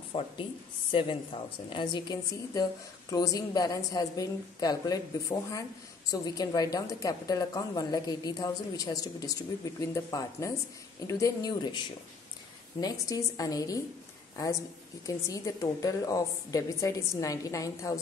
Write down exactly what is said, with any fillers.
forty-seven thousand. As you can see, the closing balance has been calculated beforehand. So we can write down the capital account one lakh eighty thousand, which has to be distributed between the partners into their new ratio. Next is Aneri. As you can see, the total of debit side is ninety-nine thousand.